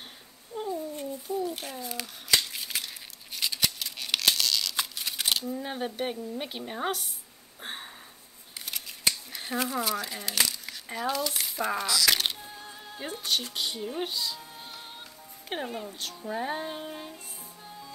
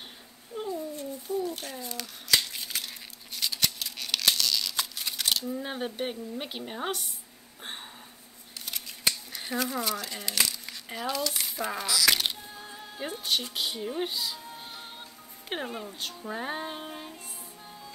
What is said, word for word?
Oh, Pooh Bear. Another big Mickey Mouse. Oh, and Elsa. Isn't she cute? Get a little dress.